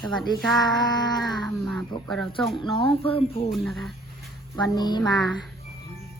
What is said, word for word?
สวัสดีค่ะมาพบกับเราช่องน้องเพิ่มพูนนะคะวันนี้มา